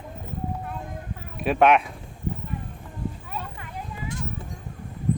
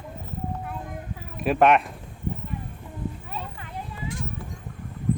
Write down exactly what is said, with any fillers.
ขึ้นไป